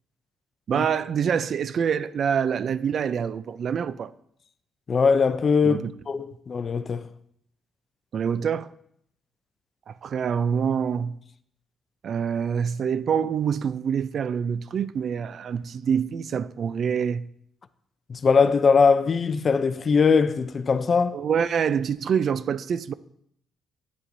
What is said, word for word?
Bah, déjà, c'est, est-ce que la, la, la villa, elle est au bord de la mer ou pas? Ouais, elle est un Ou un peu peu plus haut, dans les hauteurs. dans les hauteurs? Après, à un moment, euh, ça dépend où est-ce que vous voulez faire le, le truc, mais un petit défi, ça pourrait. Se balader dans la ville, faire des free hugs, des trucs comme ça. Ouais, des petits trucs, genre, c'est pas, tu sais,